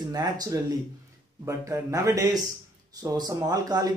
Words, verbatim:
naturally. But uh, nowadays, so some alcoholic